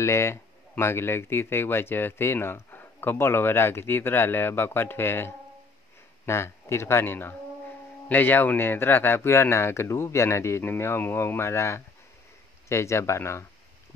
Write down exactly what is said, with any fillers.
le magile ti se wa che se no ko bo lo da ki ti tra le ba kwa thwe na ti pha ni no le ja u ne tra sa pu na ka du pya na di ne me mu ma ra che che ba no